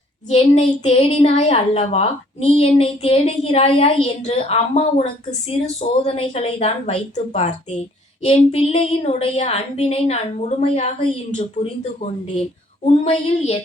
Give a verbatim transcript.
என்னைத் தேடினாய் அல்லவா, நீ என்னைத் தேடுகிறாயா என்று அம்மா உனக்கு சிறு சோதனைகளைத்தான் வைத்துப் பார்த்தேன். என் பிள்ளையினுடைய அன்பினை நான் முழுமையாக இன்று புரிந்து கொண்டேன். உண்மையில்